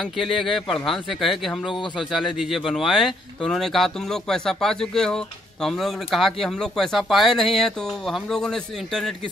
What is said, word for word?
मांग के लिए गए, प्रधान से कहे कि हम लोगों को शौचालय दीजिए बनवाए, तो उन्होंने कहा तुम लोग पैसा पा चुके हो। तो हम लोगों ने कहा कि हम लोग पैसा पाए नहीं है। तो हम लोगों ने इंटरनेट की